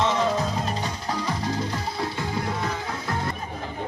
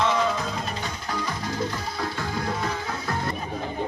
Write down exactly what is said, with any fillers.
(no speech)